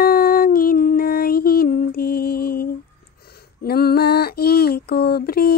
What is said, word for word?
langin ay hindi na maikubri.